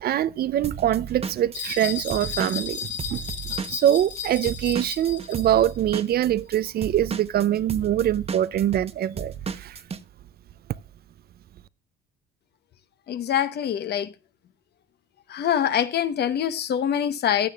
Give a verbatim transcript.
and even conflicts with friends or family. So, education about media literacy is becoming more important than ever. Exactly. Like, I can tell you so many side